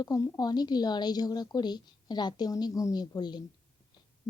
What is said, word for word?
এরকম অনেক লড়াই ঝগড়া করে রাতে উনি ঘুমিয়ে পড়লেন।